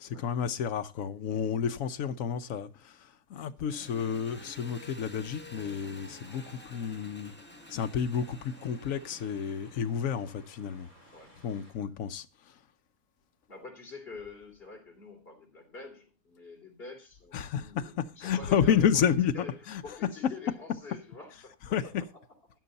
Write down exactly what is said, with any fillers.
c'est quand même assez rare, quoi. On, les Français ont tendance à un peu se, se moquer de la Belgique, mais c'est beaucoup plus, c'est un pays beaucoup plus complexe et, et ouvert en fait finalement, qu'on, qu'on le pense. Mais après, tu sais que c'est vrai que nous on parle des Blacks belges, mais les Belges sont, sont pas ah oui, nous aiment bien pour critiquer les Français, tu vois. Ouais.